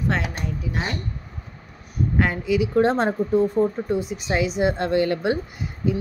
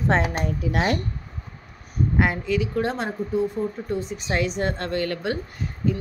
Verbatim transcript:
Five ninety nine. And ఇది కూడా మనకు two four to two six size available.